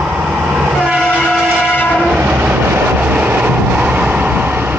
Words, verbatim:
(no speech)